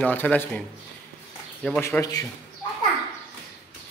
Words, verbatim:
Tələsməyin. Yavaş-yavaş düşün.